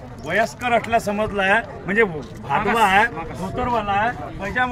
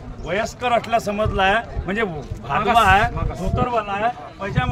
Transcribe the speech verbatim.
वयस्कर असला समजला आहे म्हणजे भागवा आहे धोतरवाला आहे पैसा